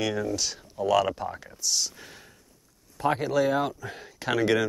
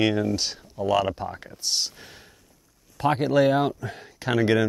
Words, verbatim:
and a lot of pockets. Pocket layout, kind of get